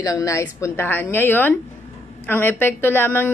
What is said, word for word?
lang nais puntahan ngayon. Ang epekto lamang